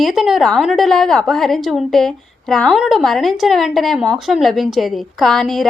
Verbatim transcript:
సీతను రావణుడిలాగా అపహరించి ఉంటే రావణుడు మరణించిన వెంటనే మోక్షం లభించేది. కానీ